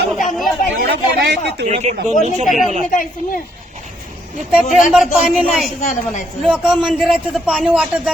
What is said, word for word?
इथं थेंबर पाणी नाही, लोक मंदिराचं पाणी वाटत